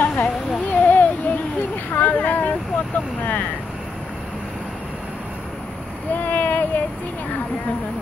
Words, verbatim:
耶，眼睛好了，过动啊！耶，眼睛好了。